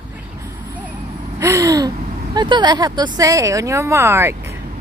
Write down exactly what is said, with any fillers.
I thought I had to say on your mark.